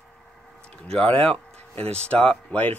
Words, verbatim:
Draw it out, and then stop, wait